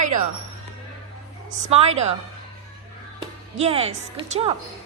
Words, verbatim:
Spider. Spider. Yes, good job.